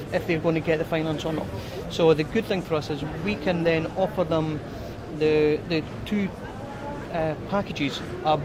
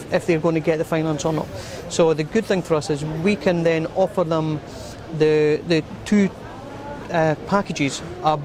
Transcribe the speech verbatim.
if they're going to get the finance or not. So the good thing for us is we can then offer them the, the two uh, packages are